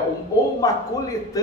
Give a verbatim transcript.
ou uma coletânea